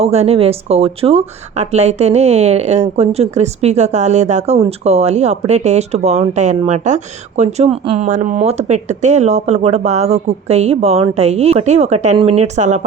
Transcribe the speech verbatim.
లావుగానే వేసుకోవచ్చు. అట్లయితేనే కొంచెం క్రిస్పీగా కాలేదాకా ఉంచుకోవాలి, అప్పుడే టేస్ట్ బాగుంటాయి అన్నమాట. కొంచెం మనం మూత పెట్టితే లోపల కూడా బాగా కుక్ అయ్యి బాగుంటాయి. ఒకటి ఒక టెన్ మినిట్స్ అలా